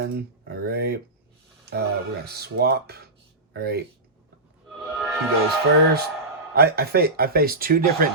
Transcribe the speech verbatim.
All right. Uh, we're going to swap. All right. He goes first. I, I, fa I faced two different